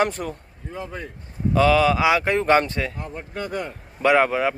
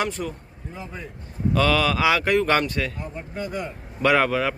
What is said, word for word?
નામ શું? જીવાભાઈ. આ કયું ગામ છે? વડનગર. બરાબર.